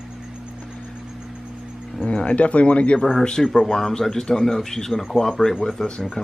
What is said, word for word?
Uh, I definitely want to give her her super worms. I just don't know if she's going to cooperate with us and come